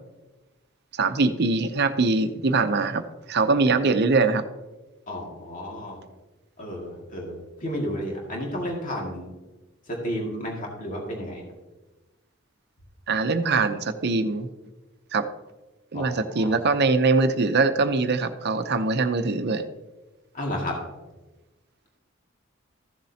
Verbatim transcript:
สามสี่ปีห้าปีที่ผ่านมาครับเขาก็มีอัปเดตเรื่อยๆนะครับอ๋อเออเออพี่ไม่รู้เลยอ่ะอันนี้ต้องเล่นผ่านสตรีมไหมครับหรือว่าเป็นยังไงอ่าเล่นผ่านสตรีมครับเล่นอ๋อผ่านสตรีมแล้วก็ในในมือถือก็ก็มีด้วยครับเขาทำเวอร์ชันมือถือด้วยอ้าวเหรอครับ